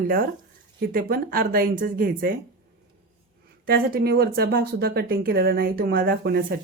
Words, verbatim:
म्हणल्यावर इथे पण अर्धा इंचच घ्यायचं आहे. त्यासाठी मी वरचा भाग सुद्धा कटिंग केलेला नाही तुम्हाला दाखवण्यासाठी.